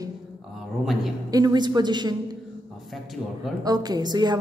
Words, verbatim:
Uh, Romania. In which position? Uh, factory worker. Okay, so you have